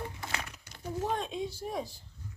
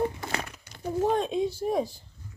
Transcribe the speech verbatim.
What is this?